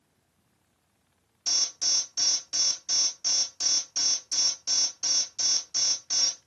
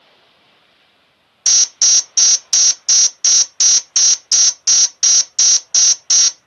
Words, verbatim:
(no speech)